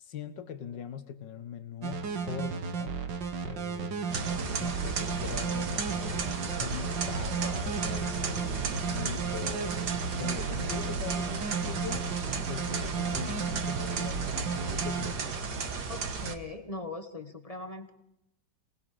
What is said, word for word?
siento que tendríamos que tener un menú por mesa. Eh, digamos que pudiéramos organizar eh, lo que sea más sencillo y pues que se consume en ese momento. ¿Tú qué piensas? Ok, no, estoy supremamente